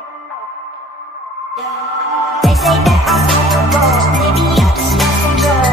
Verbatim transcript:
They say that I'm terrible, maybe I'm just messing up.